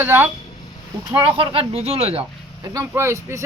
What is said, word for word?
যাওক ওঠৰ শৰকাত দুযোৰ লৈ যাওক একদম পুৰা স্পেচিয়েল